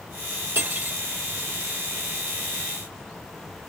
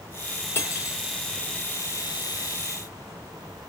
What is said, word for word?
(no speech)